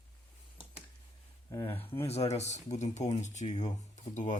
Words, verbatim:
Ми зараз будемо повністю його продувати.